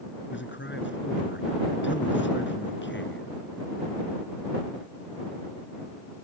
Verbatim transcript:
was a cry of horror until it fled from Kay.